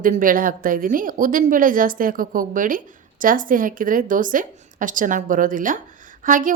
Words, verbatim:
ಉದ್ದಿನಬೇಳೆ ಹಾಕ್ತಾಯಿದ್ದೀನಿ. ಉದ್ದಿನಬೇಳೆ ಜಾಸ್ತಿ ಹಾಕೋಕ್ಕೆ ಹೋಗಬೇಡಿ, ಜಾಸ್ತಿ ಹಾಕಿದರೆ ದೋಸೆ ಅಷ್ಟು ಚೆನ್ನಾಗಿ ಬರೋದಿಲ್ಲ. ಹಾಗೆ